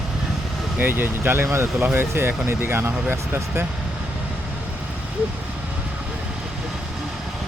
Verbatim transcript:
এই যে জালের মাঝে তোলা হয়েছে, এখন এদিকে আনা হবে আস্তে আস্তে।